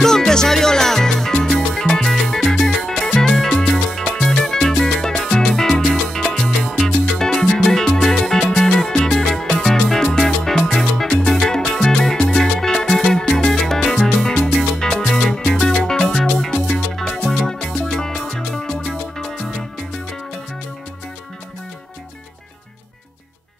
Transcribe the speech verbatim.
Toca esa viola.